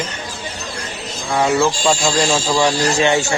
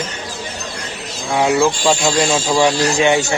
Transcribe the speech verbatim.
লোক পাঠাবেন অথবা নিজে আইসা